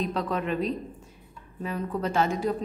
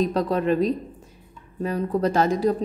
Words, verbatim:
दीपक और रवि, मैं उनको बता देती हूँ अपने